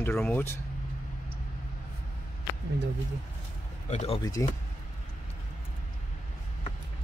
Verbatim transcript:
The remote with O B D. With O B D.